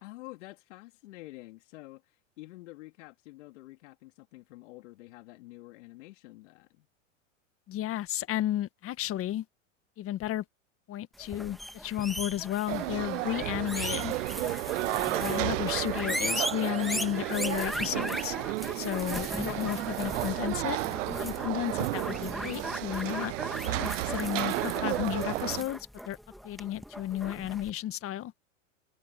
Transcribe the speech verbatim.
Oh, that's fascinating. So even the recaps, even though they're recapping something from older, they have that newer animation then. Yes, and actually, even better point to get you on board as well. They're reanimating. Another studio is reanimating the earlier episodes. So I don't know if they're going to condense it. If they're going to condense it, that would be great. So we're not sitting there for five hundred episodes, but they're updating it to a newer animation style.